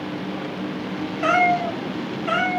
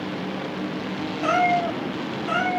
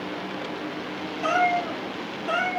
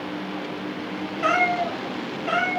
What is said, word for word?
(no speech)